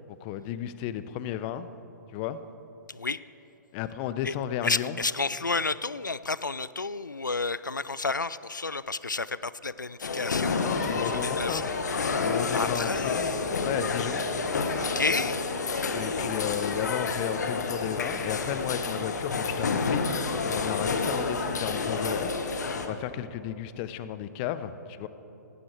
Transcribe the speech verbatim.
pour déguster les premiers vins, tu vois. Oui. Et après, on descend vers est-ce, Lyon. Est-ce qu'on se loue un auto ou on prend ton auto ou euh, comment on s'arrange pour ça, là? Parce que ça fait partie de la planification. En train. Ouais, à Dijon. OK. Et puis euh, là-bas, on fait, on fait le tour des vins. Et après, moi, avec ma voiture, quand je t'arrive, on a rajouté un descente vers le Saint-Laurent. On va faire quelques dégustations dans des caves, tu vois.